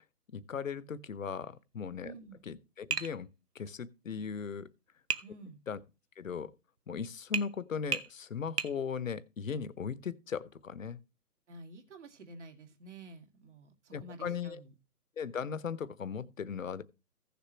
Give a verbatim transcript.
行かれる時は、もうね、さっうん。き電源を消すっていう言っうん。たんけど、もういっそのことね、スマホをね、家に置いてっちゃうとかね。あ、いいかもしれないですね。もうそで、こまで他に、しちゃうの。ね、旦那さんとかが持ってるのはある